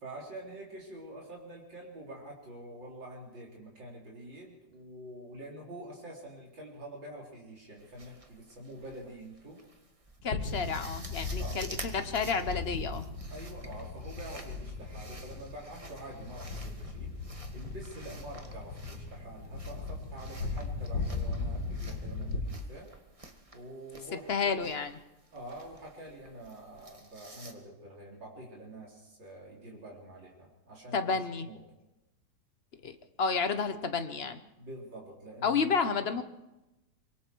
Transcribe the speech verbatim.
فعشان هيك شو اخذنا الكلب وبعته والله عند هيك مكان بعيد، ولانه هو اساسا الكلب هذا بيعرف يعيش، يعني خلينا نحكي بتسموه بلدي انتو كلب شارع. اه يعني كلب كلب شارع بلديه. اه ايوه اه فهو بيعرف يعيش لحاله، فلما بعته عادي ما راح يصير شيء. البس لا ما راح تعرف تعيش لحالها، فاخذتها على محل تبع حيوانات سبتها له يعني. اه وحكى لي انا انا بدبرها، يعني بعطيها لناس يديروا بالهم عليها عشان تبني. اه يعرضها للتبني يعني. بالضبط. او يبيعها ما دام